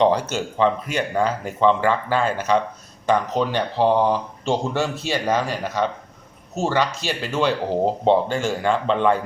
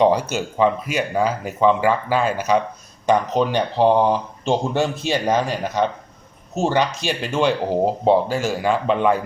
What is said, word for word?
ก่อให้เกิดความเครียดนะในความรักได้นะครับต่างคนเนี่ยพอตัวคุณเริ่มเครียดแล้วเนี่ยนะครับคู่รักเครียดไปด้วยโอ้โหบอกได้เลยนะบรรลัย